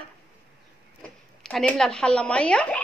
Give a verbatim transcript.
هنملى الحله ميه